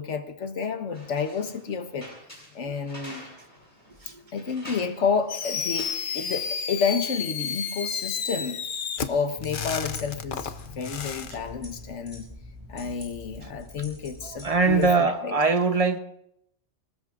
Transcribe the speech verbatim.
at because they have a diversity of it. And I think the eco the, the eventually the ecosystem of Nepal itself is very very balanced, and I, I think it's a And pure fact. uh, I would like